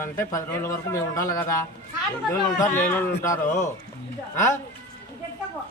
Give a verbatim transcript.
అంటే పది రోజుల వరకు మేము ఉండాలి కదా. ఎన్ని రోజులు ఉంటారు, లేని వాళ్ళు ఉంటారు.